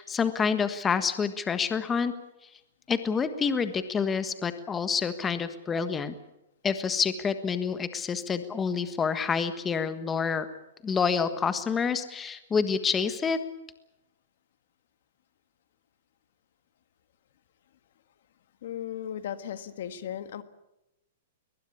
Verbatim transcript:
some kind of fast food treasure hunt. It would be ridiculous, but also kind of brilliant if a secret menu existed only for high tier loyal, loyal customers. Would you chase it? Mm, without hesitation, I'm